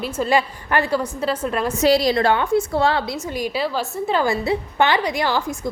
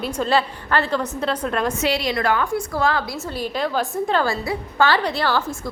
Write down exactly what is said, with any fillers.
அப்படின்னு சொல்ல அதுக்கு வசுந்தரா சொல்கிறாங்க, சரி என்னோட ஆஃபீஸ்க்கு வா அப்படின்னு சொல்லிட்டு வசுந்தரா வந்து பார்வதியை ஆஃபீஸ்க்கு